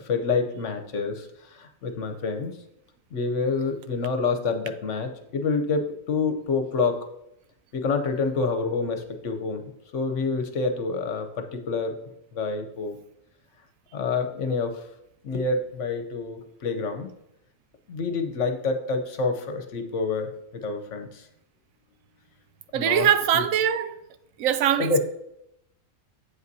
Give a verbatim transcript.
Fed matches with my friends. We will win or lost that, that match. It will get to two o'clock. We cannot return to our home, respective home. So we will stay at a particular guy home, uh, any of nearby to playground. We did like that types of uh, sleepover with our friends. But did you have Not fun there? You're sounding.